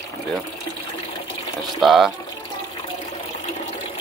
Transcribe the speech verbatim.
Entendeu? Está